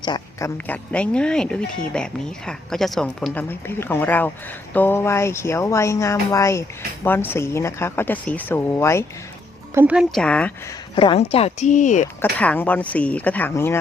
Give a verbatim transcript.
จะกำจัดได้ง่ายด้วยวิธีแบบนี้ค่ะก็จะส่งผลทำให้พืชของเราโตไวเขียวไวงามไวบอนสีนะคะก็จะสีสวยเพื่อนๆจ๋าหลังจากที่กระถางบอนสีกระถางนี้นะ